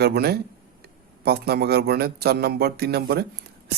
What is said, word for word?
কার্বনে, পাঁচ নম্বর কার্বনে চার নম্বর, তিন নম্বরে